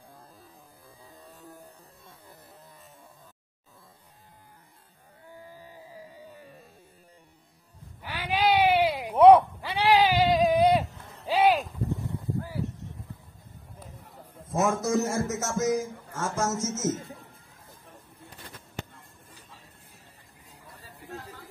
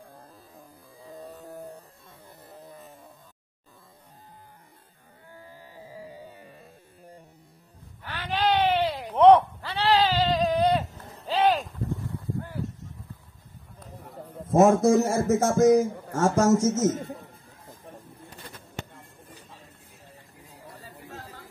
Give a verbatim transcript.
Fortune R P K P Apang Ciki.